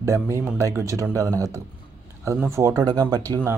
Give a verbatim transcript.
ഡമ്മിയും ഉണ്ടാക്കി വെച്ചിട്ടുണ്ട് അതിനകത്ത്. അതൊന്നും ഫോട്ടോ എടുക്കാൻ പറ്റില്ലെന്നാണ്